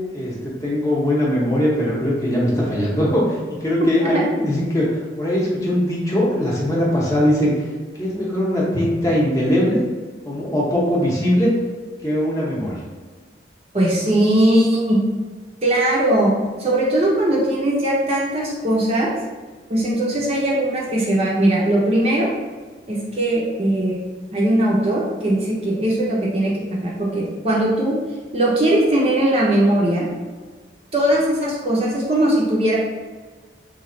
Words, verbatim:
Este, tengo buena memoria, pero creo que ya me está fallando. Y creo que hay, dicen que por ahí escuché un dicho la semana pasada, dicen que es mejor una tinta indeleble o, o poco visible que una memoria. Pues sí, claro, sobre todo cuando tienes ya tantas cosas, pues entonces hay algunas que se van. Mira, lo primero es que eh, hay un autor que dice que eso es lo que tiene que pasar, porque cuando tú lo quieres tener en la memoria, todas esas cosas es como si tuvieras